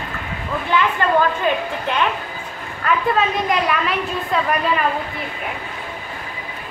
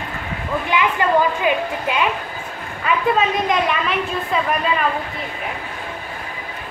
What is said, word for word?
ஒரு கிளாஸில் வாட்டர் எடுத்துட்டேன். அடுத்து வந்து இந்த லெமன் ஜூஸை வந்து நான் ஊற்றிருக்கேன்.